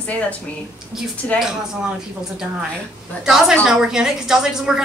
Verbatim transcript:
Say that to me. You've today caused a lot of people to die. But Dazai's not working on it because Dazai doesn't work on